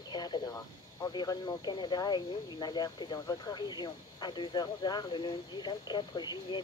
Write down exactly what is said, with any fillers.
Kavanaugh. Environnement Canada a émis une alerte dans votre région. À deux heures onze le lundi vingt-quatre juillet